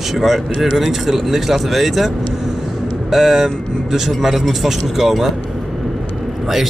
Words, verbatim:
Maar ze hebben niks, niks laten weten. Um, dus, maar dat moet vast goed komen. Maar eerst